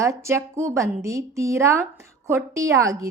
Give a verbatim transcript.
ಚಕ್ಕುಬಂದಿ ತೀರಾ ಹೊಟ್ಟಿಯಾಗಿದೆ.